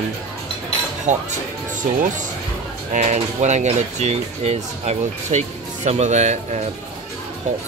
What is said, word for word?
hot sauce, and what I'm going to do is I will take some of the uh, hot